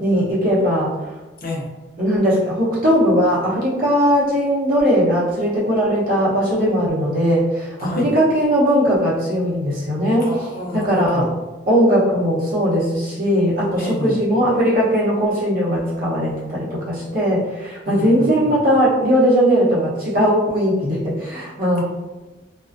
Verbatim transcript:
に行けば、なんですか、北東部はアフリカ人奴隷が連れてこられた場所でもあるので、アフリカ系の文化が強いんですよね。だから音楽もそうですし、あと食事もアフリカ系の香辛料が使われてたりとかして、まあ、全然またリオデジャネイロとは違う雰囲気で、あ